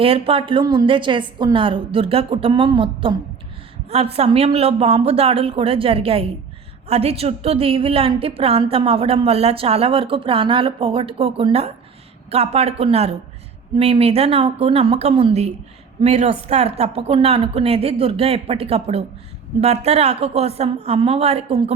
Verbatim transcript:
ఏర్పాట్లు ముందే చేసుకున్నారు దుర్గ కుటుంబం మొత్తం. ఆ సమయంలో బాంబు దాడులు కూడా జరిగాయి. అది చుట్టూ దీవి లాంటి ప్రాంతం అవ్వడం వల్ల చాలా వరకు ప్రాణాలు పోగొట్టుకోకుండా కాపాడుకున్నారు. మీ మీద నాకు నమ్మకం ఉంది, మీరు వస్తారు తప్పకుండా అనుకునేది దుర్గ ఎప్పటికప్పుడు. భర్త రాక కోసం అమ్మవారి కుంకుమ